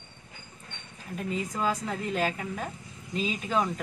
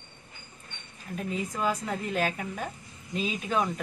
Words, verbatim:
అంటే నీసు వాసన అది లేకుండా నీట్గా ఉంటుంది.